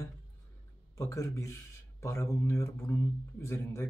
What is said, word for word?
bakır bir para bulunuyor. Bunun üzerinde